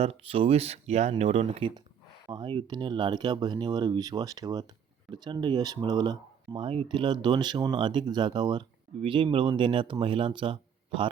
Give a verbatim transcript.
दोन हजार चोवीस या निवडणुकीत महायुतीने लाडक्या बहिणीवर विश्वास ठेवत प्रचंड यश मिळवलं. महायुतीला दोनशेहून अधिक जागांवर विजय मिळवून देण्यात महिलांचा फार